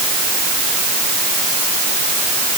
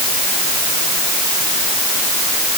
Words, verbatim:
(no speech)